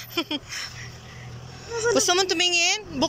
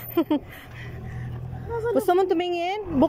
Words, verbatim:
Gusto mong tumingin?